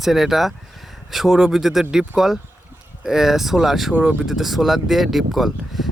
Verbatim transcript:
এটা সৌর বিদ্যুতের ডিপ কল, সোলার সৌর বিদ্যুতের সোলার দিয়ে ডিপ কল।